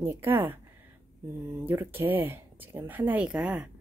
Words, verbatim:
그러니까 음, 이렇게 지금 한 아이가